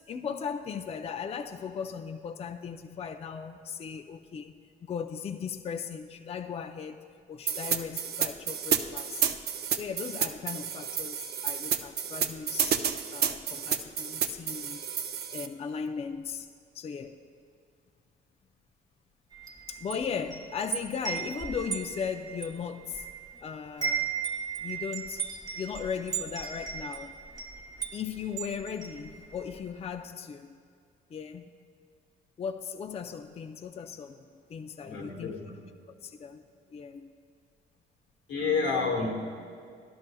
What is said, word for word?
Important things like that. I like to focus on important things before I now say, okay, God, is it this person? Should I go ahead or should I rest before I chop breakfast? So yeah, those are the kind of factors I look at: values, uh, compatibility, and alignment. So yeah. But yeah, as a guy, even though you said you're not, uh, you don't, you're not ready for that right now. If you were ready, or if you had to, yeah, what what are some things? What are some things that you think you should consider? Yeah. Yeah, um,